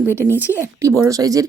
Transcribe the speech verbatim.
বেটে নিয়েছি। একটি বড় সাইজের